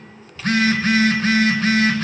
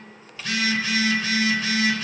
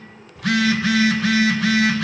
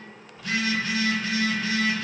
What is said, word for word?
(no speech)